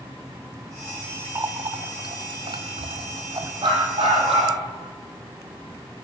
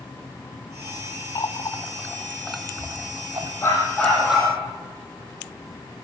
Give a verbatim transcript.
(no speech)